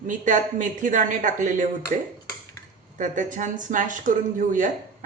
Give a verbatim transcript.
मी त्यात मेथी दाणे टाकलेले होते, तर ते छान स्मॅश करून घेऊयात